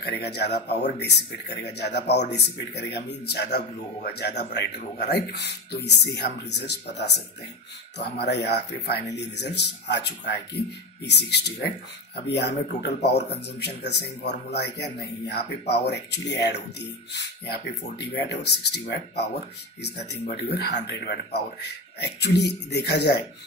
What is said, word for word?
करेगा, ज्यादा power dissipate करेगा। ज्यादा पावर डिसिपेट करेगा मीन ज्यादा ग्लो होगा, ज्यादा ब्राइटर होगा, राइट। तो इससे हम रिजल्ट्स बता सकते हैं। तो हमारा यहाँ पे फाइनली रिजल्ट्स आ चुका है कि पी सिक्सटी, राइट। अभी यहाँ में टोटल पावर कंजम्पशन का सेम फॉर्मूला है क्या? नहीं, यहाँ पे पावर एक्चुअली ऐड होती है। यहाँ पे फोर्टी वैट और sixty VAT power is nothing but your hundred VAT power. Actually देखा जाए